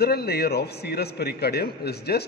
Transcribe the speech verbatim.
Layer of serous pericardium is just